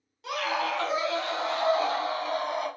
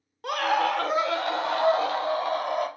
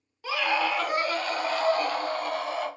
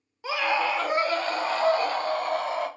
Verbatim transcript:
(no speech)